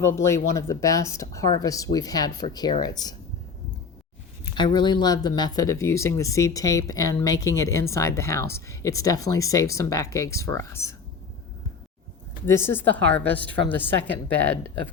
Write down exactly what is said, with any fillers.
Probably one of the best harvests we've had for carrots. I really love the method of using the seed tape and making it inside the house. It's definitely saved some backaches for us. This is the harvest from the second bed of